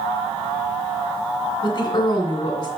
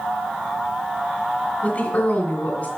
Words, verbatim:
What the Earl rules.